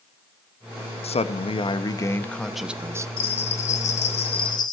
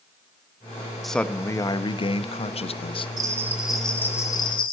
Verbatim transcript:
Suddenly I regained consciousness.